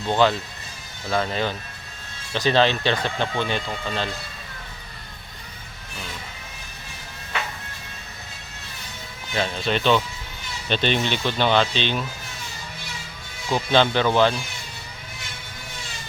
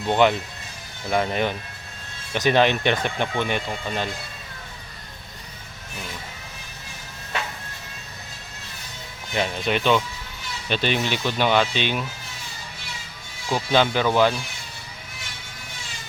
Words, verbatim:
bukal, wala na yon kasi na-intercept na po na itong kanal. hmm. Yan, so ito ito yung likod ng ating coop number one.